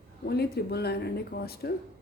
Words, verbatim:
Only triple nine అండి cost.